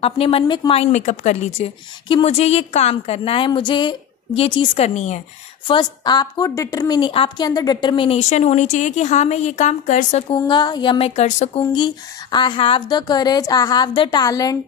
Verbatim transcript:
अपने मन में एक माइंड मेकअप कर लीजिए कि मुझे ये काम करना है, मुझे ये चीज़ करनी है। फर्स्ट आपको डिटरमिने आपके अंदर डिटर्मिनेशन होनी चाहिए कि हाँ मैं ये काम कर सकूँगा या मैं कर सकूँगी। I have the courage, I have the talent,